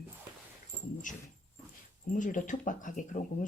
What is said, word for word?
고무줄. 고무줄도 툭박하게 그런 고무줄